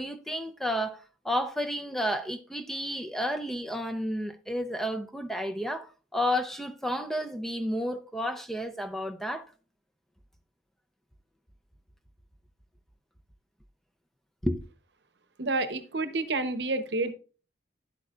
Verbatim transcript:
Do you think uh, offering uh, equity early on is a good idea, or should founders be more cautious about that? The equity can be a great